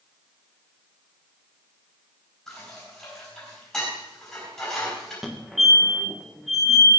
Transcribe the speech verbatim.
(no speech)